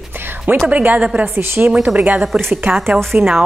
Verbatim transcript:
Muito obrigada por assistir, muito obrigada por ficar até o final.